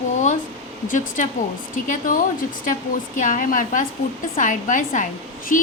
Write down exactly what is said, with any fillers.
Pose, जुक्स्टापोज, ठीक है। तो जुक्स्टापोज क्या है हमारे पास, put side by side. She